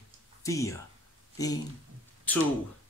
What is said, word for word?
fire, en, to,